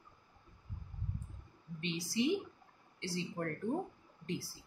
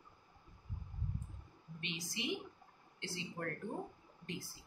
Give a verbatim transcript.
B C is equal to D C.